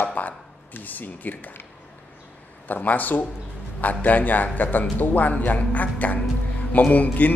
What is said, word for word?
dapat disingkirkan. Termasuk adanya ketentuan yang akan memungkinkan